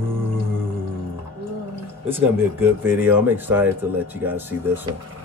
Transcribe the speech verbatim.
Mm. This is gonna be a good video. I'm excited to let you guys see this one.